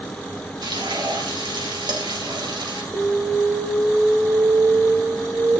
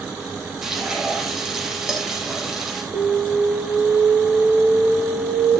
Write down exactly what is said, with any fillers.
(no speech)